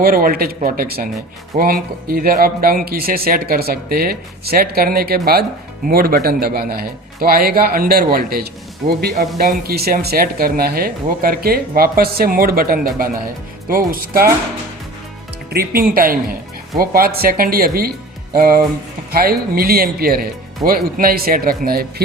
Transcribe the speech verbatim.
Over voltage protection है, वो हम इधर अप डाउन की से सेट कर सकते हैं। सेट करने के बाद मोड बटन दबाना है तो आएगा अंडर वोल्टेज, वो भी अप डाउन की से हम सेट करना है। वो करके वापस से मोड बटन दबाना है तो उसका ट्रिपिंग टाइम है वो पाँच सेकंड ही, अभी फाइव मिली एम्पियर है, वो उतना ही सेट रखना है।